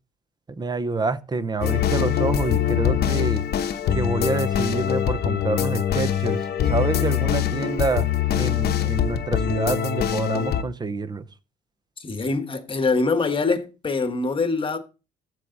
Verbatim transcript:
Me ayudaste, me abriste los ojos y creo que, que voy a decidirme por comprar unos sketchers. ¿Sabes de alguna tienda en, en nuestra ciudad donde podamos conseguirlos? Sí, hay, hay- en la misma Mayales, pero no del lado.